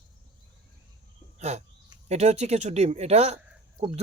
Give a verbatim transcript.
হ্যাঁ, এটা হচ্ছে কেঁচোর ডিম। এটা খুব